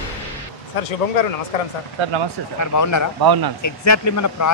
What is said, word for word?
Sir శుభం గారు నమస్కారం సార్. సార్ నమస్తే సార్. బాగున్నారా? బాగున్నాను. ఎగ్జాక్ట్లీ మన